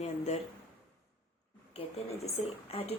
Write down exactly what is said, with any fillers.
अंदर कहते हैं ना, जैसे एटीट्यूड